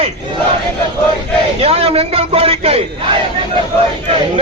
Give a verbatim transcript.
நியாயம் எங்கள் கோரிக்கை.